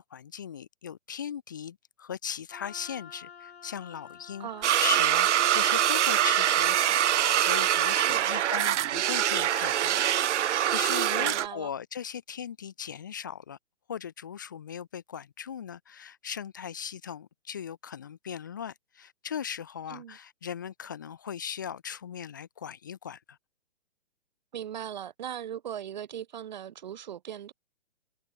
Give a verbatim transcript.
环境里有天敌和其他限制，像老鹰、蛇哦，这些都会吃竹子，所以毒鼠一般不会变太多。可是如明白了。果这些天敌减少了，或者竹鼠没有被管住呢，生态系统就有可能变乱。这时候啊，嗯，人们可能会需要出面来管一管了。明白了。那如果一个地方的竹鼠变多，